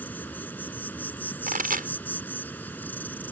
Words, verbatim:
(no speech)